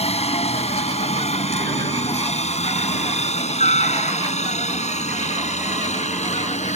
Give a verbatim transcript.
(no speech)